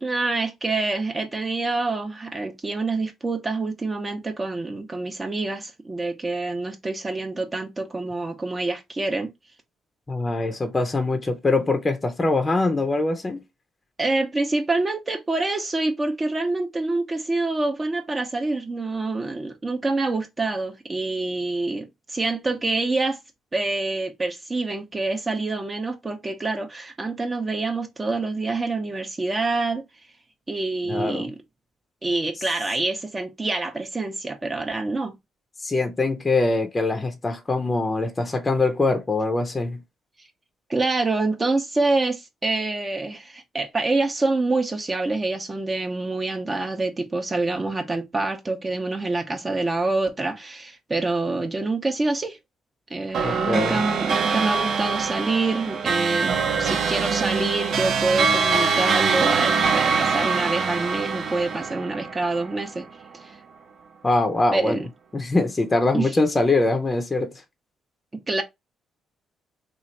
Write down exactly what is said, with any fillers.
No, es que he tenido aquí unas disputas últimamente con, con mis amigas de que no estoy saliendo tanto como, como ellas quieren. Ah, eso pasa mucho. ¿Pero por qué? ¿Estás trabajando o algo así? Eh, principalmente por eso y porque realmente nunca he sido buena para salir, no, n- nunca me ha gustado y siento que ellas eh, perciben que he salido menos porque, claro, antes nos veíamos todos los días en la universidad. Claro. Y, y claro, S- ahí se sentía la presencia, pero ahora no. Sienten que, que las estás como, le estás sacando el cuerpo o algo así. Claro, entonces eh, eh, pa- ellas son muy sociables, ellas son de muy andadas de tipo salgamos a tal parto, quedémonos en la casa de la otra, pero yo nunca he sido así. Eh, Ok. nunca, nunca me ha gustado salir. Eh, si quiero salir, yo puedo comunicarlo, eh, puede pasar una vez al mes o puede pasar una vez cada dos meses. Ah, wow, bueno. Si tardas mucho en salir, déjame decirte. Pero,